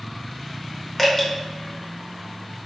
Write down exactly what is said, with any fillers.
(no speech)